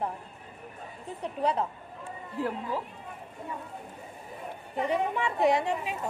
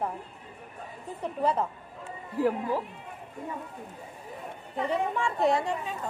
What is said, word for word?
Itu kedua toh? Iya, Bu. Jadi nomor gayanya neng